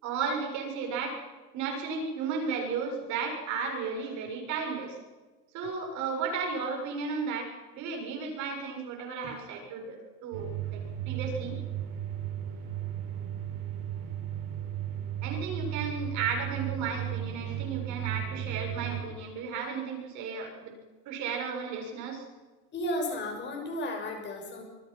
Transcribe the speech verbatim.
All we can say that nurturing human values that are really very timeless. So, uh, what are your opinion on that? Do you agree with my things, whatever I have said to the to like previously? Anything you can add up into my opinion? Anything you can add to share my opinion? Do you have anything to say uh, with, to share our listeners? Yes, I want to add uh, some